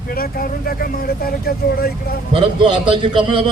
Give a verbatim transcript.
परंतु आता जी कमळाबाई